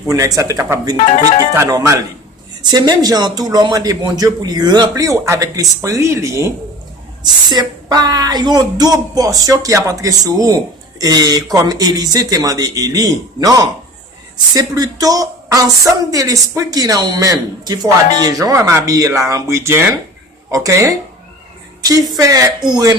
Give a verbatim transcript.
pour que ça soit capable de trouver l'état normal. C'est même gens tout l'homme de bon Dieu pour lui remplir avec l'esprit. C'est pas une double portion qui a entré sur vous. Et comme Élisée t'a demandé Élie. Non. C'est plutôt ensemble de l'esprit qui est dans nous-mêmes. Qu'il faut habiller, genre, m'habiller là en Bretagne. Ok? Qui fait ou